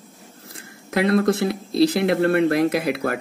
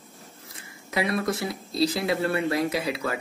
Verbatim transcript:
third number question, Asian development bank का headquarter